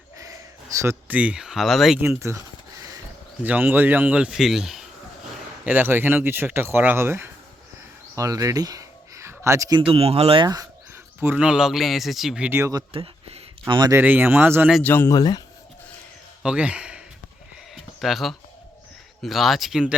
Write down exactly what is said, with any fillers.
সত্যি আলাদাই কিন্তু জঙ্গল জঙ্গল ফিল। এ দেখো এখানেও কিছু একটা করা হবে অলরেডি। আজ কিন্তু মহালয়া, পূর্ণ লগ্নে এসেছি ভিডিও করতে আমাদের এই অ্যামাজনের জঙ্গলে। ওকে দেখো গাছ কিন্তু